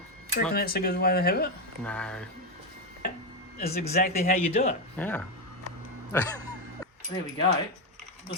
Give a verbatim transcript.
Reckon that's a good way to have it? No. Is exactly how you do it. Yeah. There we go.